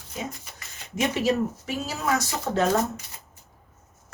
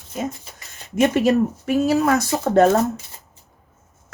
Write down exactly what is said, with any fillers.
ya. Dia pingin pingin masuk ke dalam